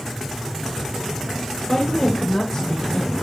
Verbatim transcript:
By the way, I could not speak.